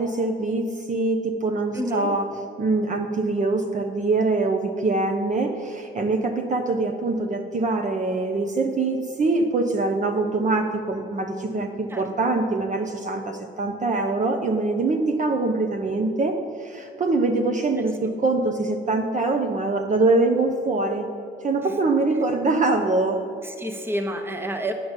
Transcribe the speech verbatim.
servizi tipo, non Mh-mh. so, mhmm, antivirus per dire o V P N e mi è capitato di appunto di attivare dei servizi, poi c'era il rinnovo automatico, ma di cifre anche Certo. importanti, magari sessanta, settanta euro, io me ne dimenticavo completamente, poi mi vedevo Eh scendere sul sì. conto 'sti settanta euro, dico: "Ma da da dove vengon fuori?" Cioè, no proprio non mi ricordavo. Sì, sì, ma è è è